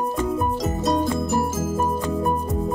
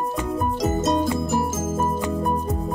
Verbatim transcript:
(no speech)